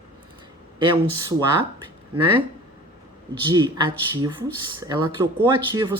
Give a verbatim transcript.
é um swap, né, de ativos. Ela trocou ativos